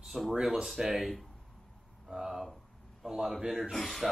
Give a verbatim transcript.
some real estate, uh, a lot of energy stuff.